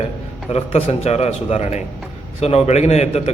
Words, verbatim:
ರಕ್ತ ಸಂಚಾರ ಸುಧಾರಣೆ. ಸೊ ನಾವು ಬೆಳಗಿನ ಎದ್ದ ತಕ್ಷಣ